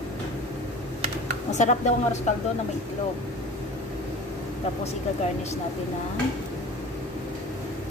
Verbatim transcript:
Masarap daw ang arroz caldo na may itlog. Tapos i-garnish natin ng